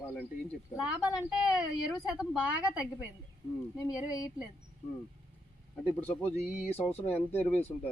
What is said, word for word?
లాభాలంటే ఎరువు శాతం బాగా తగ్గిపోయింది, మేము ఎరువు వేయట్లేదు. అంటే ఇప్పుడు సపోజ్ ఈ సంవత్సరం ఎంత ఎరువు వేసి ఉంటారు?